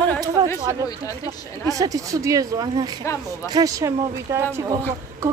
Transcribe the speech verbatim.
Ich hatte zu dir so, Anna. Gleich schon mal wieder.